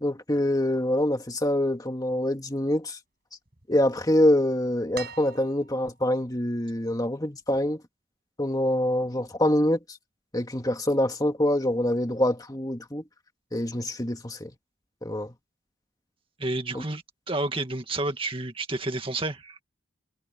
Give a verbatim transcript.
Donc euh, voilà, on a fait ça euh, pendant ouais, dix minutes. Et après, euh, et après, on a terminé par un sparring de... On a refait du sparring pendant genre trois minutes avec une personne à fond, quoi. Genre, on avait droit à tout et tout. Et je me suis fait défoncer. Et voilà. Et du coup, ah ok, donc ça va, tu tu t'es fait défoncer?